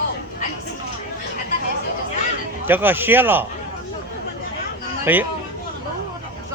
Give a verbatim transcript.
这个谢了，可以。